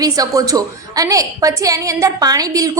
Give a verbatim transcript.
શકો છો અને પછી એની અંદર પાણી બિલકુલ